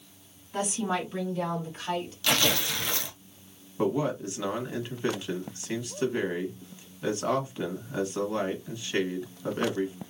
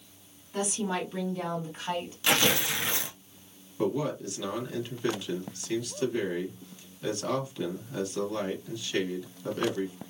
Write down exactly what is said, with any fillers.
Thus he might bring down the kite. But what is non-intervention seems to vary as often as the light and shade of every